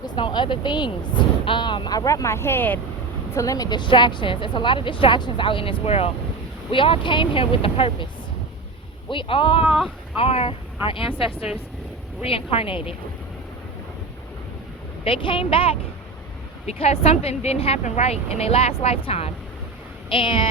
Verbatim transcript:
Just on other things. Um, I wrap my head to limit distractions. There's a lot of distractions out in this world. We all came here with a purpose. We all are our ancestors reincarnated. They came back because something didn't happen right in their last lifetime. And